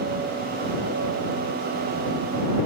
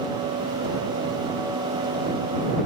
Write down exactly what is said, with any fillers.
(no speech)